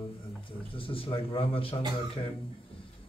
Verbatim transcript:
And uh, this is like Ramachandra came